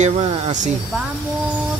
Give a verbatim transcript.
Lleva así. Vamos.